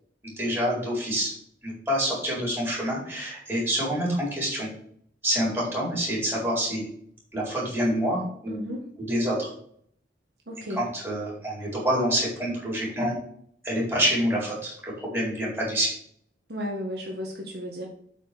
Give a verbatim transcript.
Déjà, d'office, ne pas sortir de son chemin et se remettre en question. C'est important, essayer de savoir si la faute vient de moi ou Mmh. ou des autres et OK. quand, heu, on est droit dans ses pompes, logiquement, elle est pas chez nous la faute. Le problème vient pas d'ici. Ouais, ouais, ouais, je vois ce que tu veux dire.